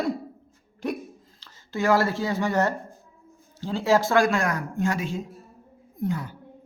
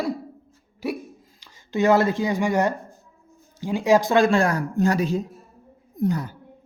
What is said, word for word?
ठीक। तो ये वाला देखिए इसमें जो है यानी एक्स्ट्रा कितना जाए हम यहाँ देखिए यहाँ